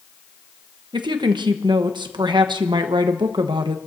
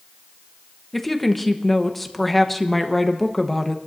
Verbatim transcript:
If you can keep notes, perhaps you might write a book about it.